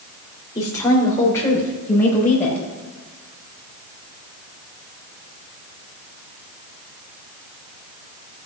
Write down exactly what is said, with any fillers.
He's telling the whole truth. You may believe it.